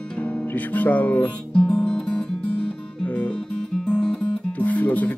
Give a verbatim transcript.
když psal uh, tu filozofii